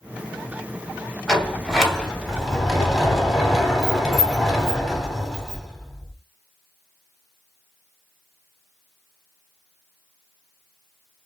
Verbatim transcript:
(no speech)